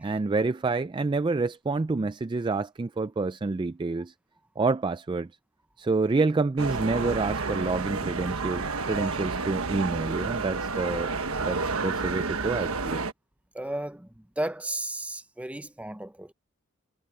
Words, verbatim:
and verify and never respond to messages asking for personal details or passwords. So real companies never ask for login credentials credentials to email. You know that's the that's that's the way to go. I feel. Uh, that's very smart approach.